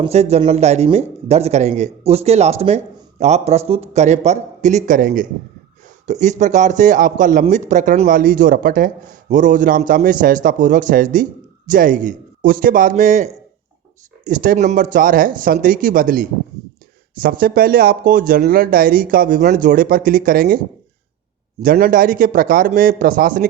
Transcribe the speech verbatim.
से journal diary में दर्ज करेंगे। उसके लास्ट में आप प्रस्तुत करें पर क्लिक करेंगे। तो इस प्रकार से आपका लंबित प्रकरण वाली जो रपट है वो रोजनामचा में सहजतापूर्वक सहज दी जाएगी। उसके बाद में स्टेप नंबर चार है संतरी की बदली। सबसे पहले आपको जर्नल डायरी का विवरण जोड़े पर क्लिक करेंगे। जर्नल डायरी के प्रकार में प्रशासनिक